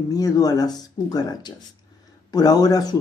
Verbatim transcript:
miedo a las cucarachas. Por ahora sus